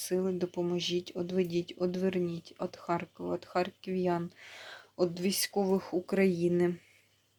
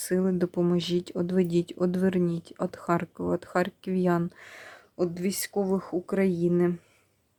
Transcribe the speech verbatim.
сили допоможіть, одведіть, одверніть від Харкова, від харків'ян, від військових України.